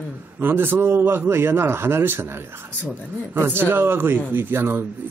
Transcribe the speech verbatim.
うん、でその枠が嫌なら離れるしかないわけだから。そうだね。違う枠行く、うん、あの